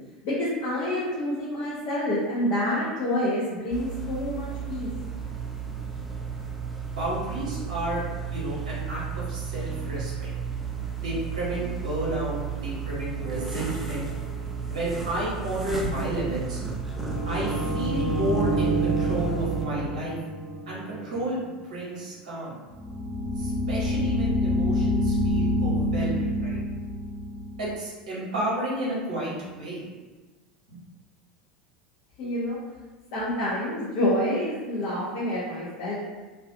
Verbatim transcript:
because I am choosing myself, and that choice brings so much peace. Boundaries are, you know, an act of self-respect. They prevent burnout, they prevent resentment. When I honor my limits, I feel more in control of my life, and control brings calm, especially when emotions feel overwhelming, right? It's empowering in a quiet way. You know, sometimes joy is laughing at myself.